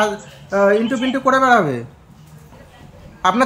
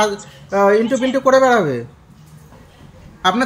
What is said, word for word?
Into Pintu করে বেড়াবে। আপনার